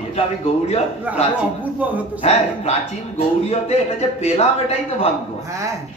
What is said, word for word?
এটা আমি গৌড়ীয় প্রাচীন, হ্যাঁ প্রাচীন গৌড়ীয়তে এটা যে পেলাম এটাই তো ভাগ্য। হ্যাঁ